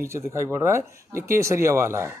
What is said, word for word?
नीचे दिखाई पड़ रहा है, ये केसरिया वाला है।